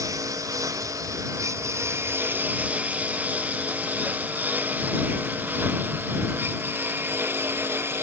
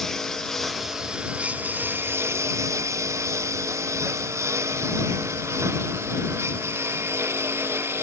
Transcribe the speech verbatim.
(no speech)